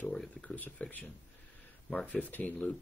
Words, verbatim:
story of the crucifixion. Mark fifteen, Luke